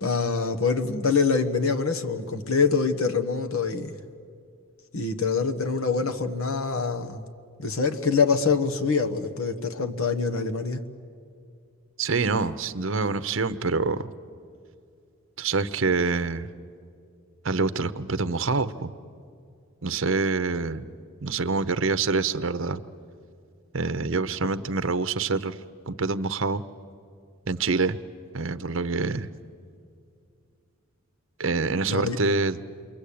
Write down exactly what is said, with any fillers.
para poder darle la bienvenida con eso, con completo y terremoto y, y tratar de tener una buena jornada de saber qué le ha pasado con su vida, pues, después de estar tantos años en Alemania. Sí, no, sin duda es una opción, pero tú sabes que a él le gustan los completos mojados, po. No sé, no sé cómo querría hacer eso, la verdad. Eh, yo personalmente me rehúso a hacer completos mojados en Chile, eh, por lo que eh, en esa No, y- parte